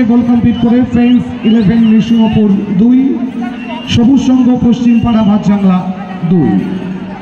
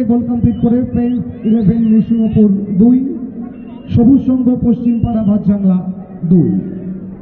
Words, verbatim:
গোল complete করে friends eleven নিশুমপুর দুই, সবুজ সংঘ পশ্চিমপাড়া ভাতজাংলা দুই।